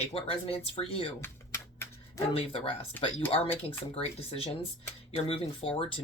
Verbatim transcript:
Take what resonates for you and leave the rest. But you are making some great decisions. You're moving forward to